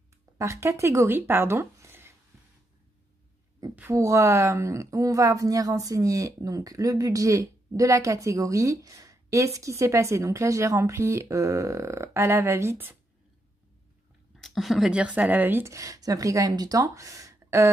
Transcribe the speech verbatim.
par catégorie, pardon, pour euh, où on va venir renseigner donc le budget de la catégorie et ce qui s'est passé. Donc là, j'ai rempli euh, à la va-vite, on va dire ça à la va-vite, ça m'a pris quand même du temps.